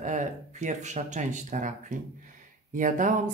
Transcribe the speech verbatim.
Pierwsza część terapii. Ja dałam